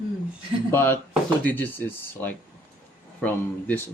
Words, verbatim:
but two digits is like from this